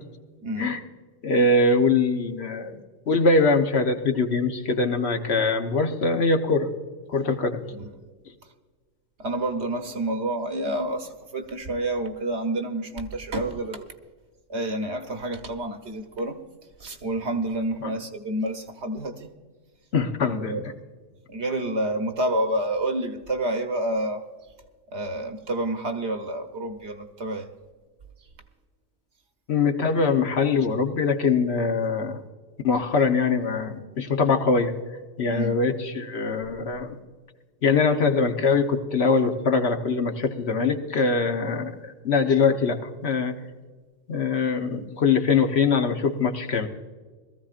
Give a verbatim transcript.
آه وال والباقي بقى مشاهدات فيديو جيمز كده، انما كممارسه هي كوره كره القدم. انا برضو نفس الموضوع، هي ثقافتنا شويه وكده عندنا مش منتشر قوي غير يعني اكتر حاجه طبعا اكيد الكوره، والحمد لله ان احنا لسه بنمارسها لحد دلوقتي. الحمد لله. غير المتابعه بقى، قول لي بتتابع ايه بقى؟ بتتابع محلي ولا اوروبي ولا بتتابع ايه؟ متابع محلي واوروبي، لكن مؤخرا يعني ما مش متابعه قويه يعني، ما بقتش يعني. انا مثلا زملكاوي كنت الاول بتفرج على كل ماتشات الزمالك، لا دلوقتي لا، كل فين وفين انا بشوف ماتش كامل.